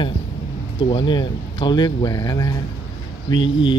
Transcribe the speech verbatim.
ตัวเนี่ยเขาเรียกแหวนะฮะ วี อี